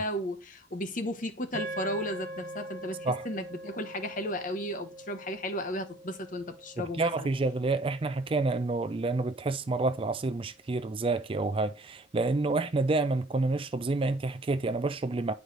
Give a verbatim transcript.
و وبيسيبوا فيه كُتَل فراولة ذات نفسها، فأنت بتحس صح. إنك بتاكل حاجة حلوة أوي أو بتشرب حاجة حلوة أوي، هتتبسط وأنت بتشربه بتعرفي مثلًا. شغلة، احنا حكينا انه لانه بتحس مرات العصير مش كثير زاكي او هاي، لانه احنا دائما كنا نشرب زي ما انت حكيتي، انا بشرب ليمون،